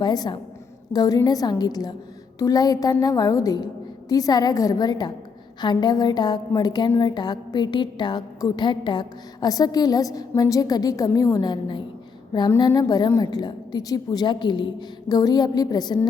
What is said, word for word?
उपाय सांग. गौरीने सांगितलं, तुला येताना वाळू देईल, ती साऱ्या घरभर टाक. हांड्यावर टाक, मडक्यांवर टाक, पेटीत टाक, गोठ्यात टाक. असं केलंस म्हणजे कधी कमी होणार नाही. ब्राह्मणानं बरं म्हटलं, तिची पूजा केली. गौरी आपली प्रसन्न